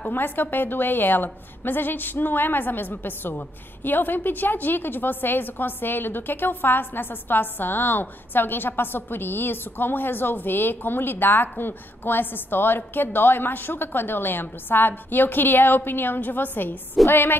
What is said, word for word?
Por mais que eu perdoei ela, mas a gente não é mais a mesma pessoa. E eu venho pedir a dica de vocês, o conselho, do que que eu faço nessa situação, se alguém já passou por isso, como resolver, como lidar com, com essa história, porque dói, machuca quando eu lembro, sabe? E eu queria a opinião de vocês. Oi, minha